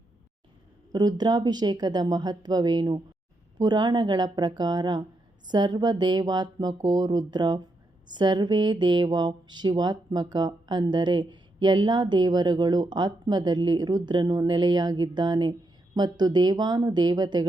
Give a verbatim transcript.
ರುದ್ರಾಭಿಷೇಕದ ಮಹತ್ವವೇನು? ಪುರಾಣಗಳ ಪ್ರಕಾರ ಸರ್ವದೇವಾತ್ಮಕೋ ರುದ್ರ ಸರ್ವೇ ದೇವಾ ಶಿವಾತ್ಮಕ, ಅಂದರೆ ಎಲ್ಲ ದೇವರುಗಳು ಆತ್ಮದಲ್ಲಿ ರುದ್ರನು ನೆಲೆಯಾಗಿದ್ದಾನೆ ಮತ್ತು ದೇವಾನುದೇವತೆಗಳು